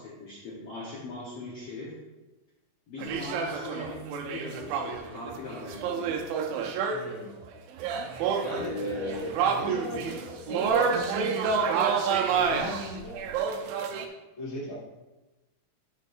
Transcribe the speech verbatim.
bahsetmişti. Aşık Mahsuni Şerif. And he says that's what it means. It probably is. Supposedly it's Tolstoy. Shirt? Yeah. Lord, please don't blow my mind.